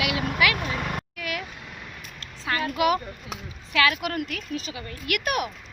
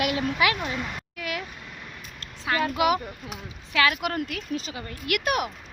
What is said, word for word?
लागले मग काय बोल सांग शेअर करून ती निश्चय का बाई येतो